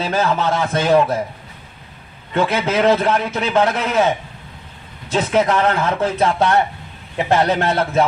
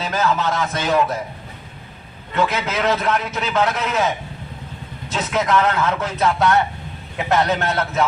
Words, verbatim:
में हमारा सहयोग है, क्योंकि बेरोजगारी इतनी बढ़ गई है जिसके कारण हर कोई चाहता है कि पहले मैं लग जाऊं।